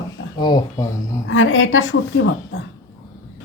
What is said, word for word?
ও আর এটা শুটকি ভর্তা।